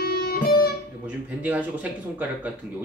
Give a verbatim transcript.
보시면 밴딩 하시고 새끼손가락 같은 경우